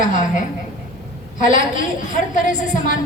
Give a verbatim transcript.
रहा है। हालांकि हर तरह से समान